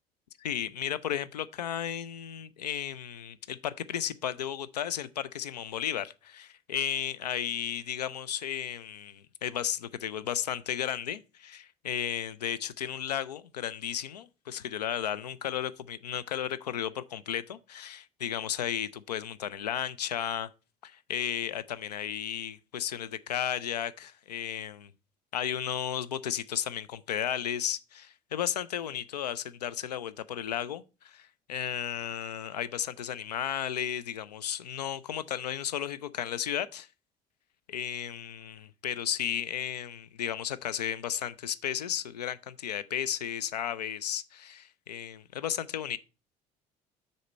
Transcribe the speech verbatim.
Sí, mira, por ejemplo, acá en em, el parque principal de Bogotá es el Parque Simón Bolívar. Eh, ahí, digamos, em, es bas- lo que te digo es bastante grande. Eh, de hecho, tiene un lago grandísimo, pues que yo la verdad nunca lo, he recomi- nunca lo he recorrido por completo. Digamos, ahí tú puedes montar en lancha, eh, ah, también hay cuestiones de kayak, em, hay unos botecitos también con pedales. Es bastante bonito darse, darse la vuelta por el lago. Eh, hay bastantes animales, digamos, no como tal, no hay un zoológico acá en la ciudad, em, pero sí, em, digamos, acá se ven bastantes peces, gran cantidad de peces, aves, em, es bastante bonito.